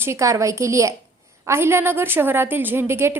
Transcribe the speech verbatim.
ची कारवाई केली आहे। अहिल्यानगर शहरातील झेंडे गेट